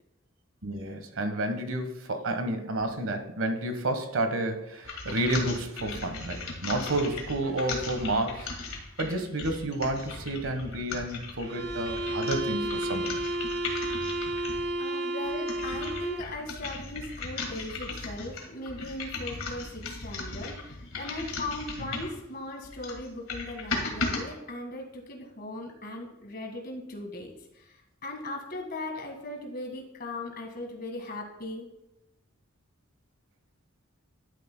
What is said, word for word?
Yes. And when did you? fir- I I mean, I'm asking that. When did you first start uh, reading books for fun, like not for school or for marks, but just because you want to sit and read and forget the other things for some time? Uh, well, I think I started in school days itself, maybe in fifth or sixth standard, when I found one small storybook in the library and I took it home and read it in two days. And after that, I felt very calm, I felt very happy.